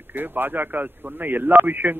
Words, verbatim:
பாஜக சொன்ன எல்லா விஷயங்களும்